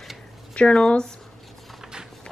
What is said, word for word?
journals.